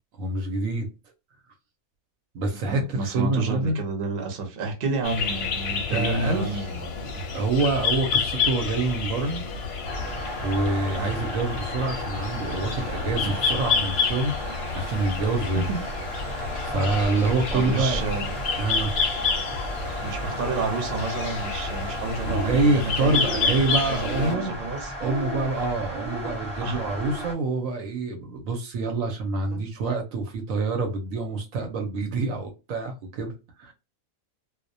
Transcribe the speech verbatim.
هو مش جديد، بس حتة ما فيلم سمعتوش قبل النمر. كده ده للأسف، احكي لي عنه يعني، كلمني آه عنه. هو هو قصته، هو جاي من بره وعايز يتجوز بسرعة عشان عنده واخد أجازة بسرعة من الشغل عشان يتجوز هنا. فاللي هو طب كل مش بقى آه مش مختار العروسة مثلا، مش مش خلاص اللي هو جاي أنا يختار جاي بقى، جاي عايز بقى أتجوز أمه وخلاص. أمه بقى اه أمه بقى بتجيب له عروسة، وهو بقى إيه، بص يلا عشان ما عنديش وقت وفي طيارة بتضيع، مستقبل بيضيع وبتاع وكده.